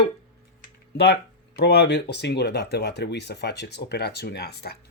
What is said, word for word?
dar probabil o singură dată va trebui să faceți operațiunea asta.